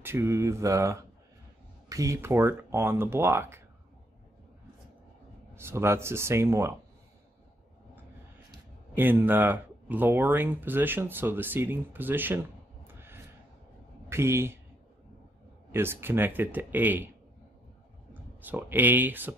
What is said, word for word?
to the P port on the block. So that's the same oil. In the lowering position, so the seating position, P is connected to A. So A